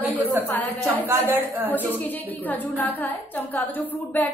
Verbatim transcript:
चमगादड़ कोशिश कीजिए कि खजूर ना खाए। चमगादड़ जो फ्रूट बैट